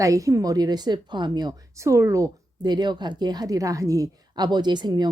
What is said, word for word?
나의 흰머리를 슬퍼하며 스올로 내려가게 하리라 하니 아버지의 생명